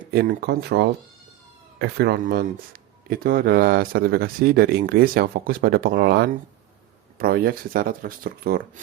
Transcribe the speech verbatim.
in Controlled Environments. Itu adalah sertifikasi dari Inggris yang fokus pada pengelolaan proyek secara terstruktur.